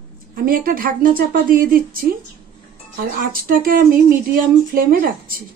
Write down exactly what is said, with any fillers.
আমি একটা ঢাকনা চাপা দিয়ে দিচ্ছি আর আঁচটাকে আমি মিডিয়াম ফ্লেমে রাখছি।